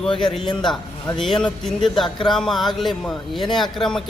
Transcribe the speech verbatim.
ಹೋಗ್ಯಾರ ಇಲ್ಲಿಂದ. ಅದೇನು ತಿಂದಿದ್ದ ಅಕ್ರಮ ಆಗಲಿ, ಏನೇ ಅಕ್ರಮ